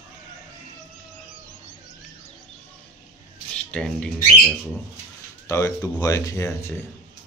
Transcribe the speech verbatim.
স্ট্যান্ডিংটা দেখো, তাও একটু ভয় খেয়ে আছে।